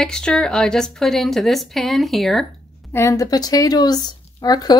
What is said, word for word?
Mixture I just put into this pan here, and the potatoes are cooked.